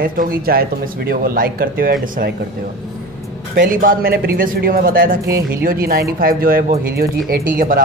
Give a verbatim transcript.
Test होगी, चाहे तुम इस वीडियो को लाइक करते हो या डिसलाइक करते हो। पहली बात, मैंने प्रीवियस वीडियो में बताया था कि हीलियो जी नाइन्टी फाइव जो है वो हीलियो जी एटी के बराबर